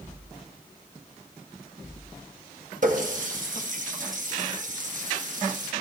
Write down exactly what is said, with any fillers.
(no speech)